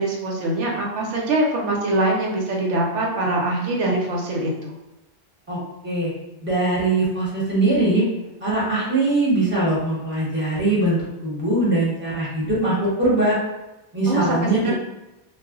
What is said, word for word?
jenis fosilnya, apa saja informasi lain yang bisa didapat para ahli dari fosil itu? Oke, dari fosil sendiri, para ahli bisa loh mempelajari bentuk tubuh dan cara hidup makhluk purba. Oh, sampai Misalnya, segitu.